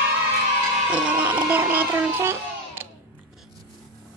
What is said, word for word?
Ini ada belok retro cuy.